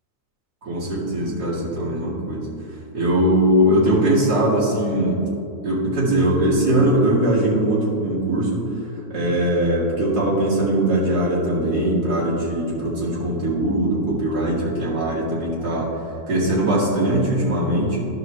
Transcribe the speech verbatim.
Com certeza, cara, você tem a mesma coisa. Eu, eu tenho pensado assim, eu, quer dizer, eu- esse ano eu engajei num outro num curso, é, porque eu estava pensando em mudar de área também, para a área de, de produção de conteúdo, copywriter, que é uma área também que está crescendo bastante ultimamente.